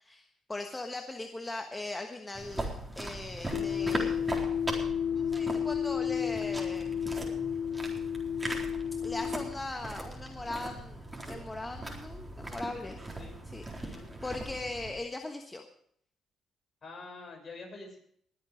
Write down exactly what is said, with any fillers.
Por eso la película eh, al final eh, le, ¿cómo se dice cuando le, le hace una, un memorándum, memorándum, memorable? Sí, porque él ya falleció. Ah, ya había fallecido.